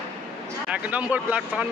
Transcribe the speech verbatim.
এক নম্বর প্ল্যাটফর্ম